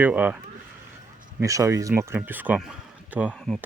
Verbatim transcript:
а мішав її з мокрим піском. То, ну,